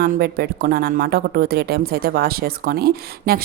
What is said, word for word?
నానబెట్టి పెట్టుకున్నాను అనమాట. ఒక టూ త్రీ టైమ్స్ అయితే వాష్ చేసుకొని నెక్స్ట్